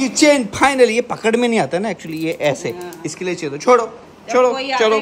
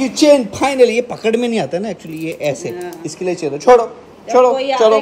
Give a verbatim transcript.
Chain finally ये पकड़ में नहीं आता ना एक्चुअली, ये ऐसे, इसके लिए चाहिए तो छोड़ो छोड़ो चलो।